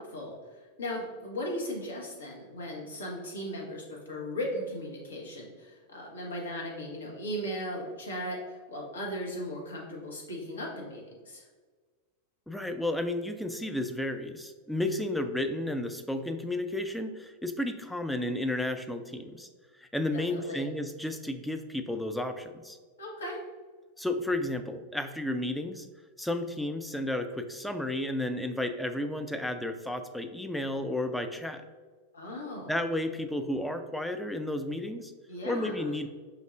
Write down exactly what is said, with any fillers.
Helpful. Now, what do you suggest then when some team members prefer written communication? Um, and by that I mean, you know, email or chat, while others are more comfortable speaking up in meetings. Right. Well, I mean, you can see this varies. Mixing the written and the spoken communication is pretty common in international teams. And the main thing Definitely. is just to give people those options. Okay. So, for example, after your meetings, some teams send out a quick summary and then invite everyone to add their thoughts by email or by chat. Oh, That way, people who are quieter in those meetings, or maybe yeah. need